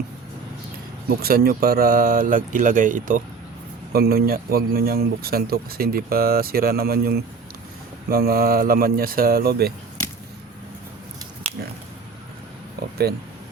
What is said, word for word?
buksan nyo para lag ilagay ito. Wag nyo, nya, wag nyo nyang buksan to kasi hindi pa sira naman yung mga laman niya sa loob eh. Open.